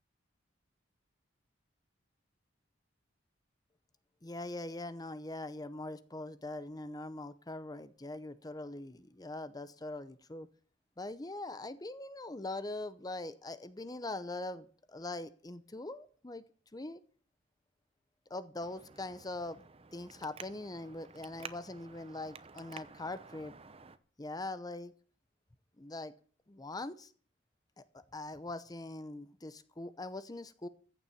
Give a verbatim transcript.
Yeah, yeah, yeah. No, yeah, yeah. More exposed that in a normal car ride. Yeah, you're totally. Yeah, that's totally true. But yeah, I've been in a lot of like I- I've been in a lot of like in two, like three of those kinds of things happening, and I wa- and I wasn't even like on a car trip. Yeah, like like once I, I was in the school. I was in a school